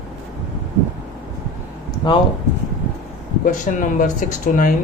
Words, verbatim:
Now question number six to nine.